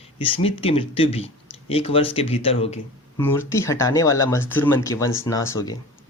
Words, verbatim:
Smith की मृत्यु भी एक वर्ष के भीतर हो गई। मूर्ति हटाने वाला मजदूर मन के वंश नाश हो गए।